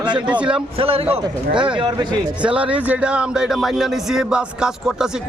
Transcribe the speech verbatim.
দিছিলাম স্যালারি যেটা আমরা এটা মাইনা নিছি বাস কাজ করতেছি